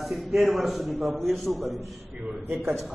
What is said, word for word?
સિત્તેર વર્ષ સુધી બાપુએ શું કર્યું છે? એક જ